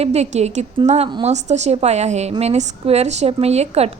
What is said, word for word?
Shape देखिए कितना मस्त शेप आया है। मैंने स्क्वायर शेप में ये कट